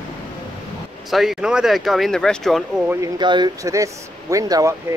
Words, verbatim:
So you can either go in the restaurant or you can go to this window up here.